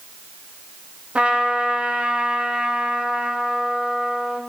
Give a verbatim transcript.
(no speech)